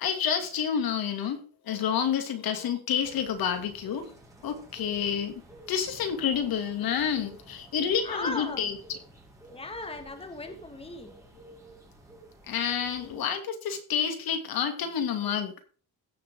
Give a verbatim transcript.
I trust you now, you know, as long as it doesn't taste like a barbecue. Okay, this is incredible, man. You really have a good Ah, taste. yeah, another win for me. And why does this taste like autumn in a mug?